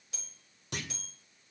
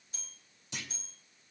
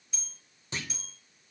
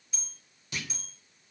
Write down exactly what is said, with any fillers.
(no speech)